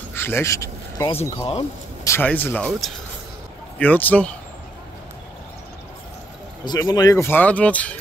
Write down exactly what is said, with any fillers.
Schlecht. Gas im Kran. Scheiße laut. Ihr hört's noch? Was immer noch hier gefeiert wird.